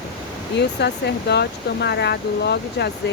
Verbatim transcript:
E o sacerdote tomará do log de azeite